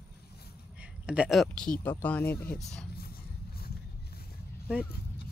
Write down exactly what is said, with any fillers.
the upkeep up on it is, but